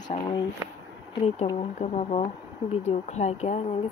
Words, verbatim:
sawi kri tongo hingke babo video khlai ke.